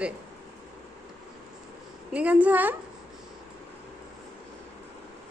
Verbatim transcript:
Ni kan sa?